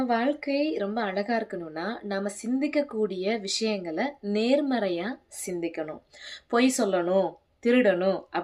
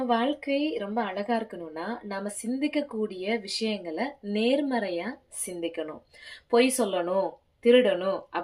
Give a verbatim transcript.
வாழ்க்கை ரொம்ப அழகா இருக்கணும்னா நாம சிந்திக்கக்கூடிய விஷயங்களை நேர்மறையா சிந்திக்கணும். பொய் சொல்லணும், திருடணும்